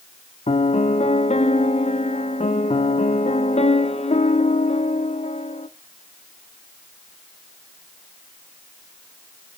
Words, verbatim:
(no speech)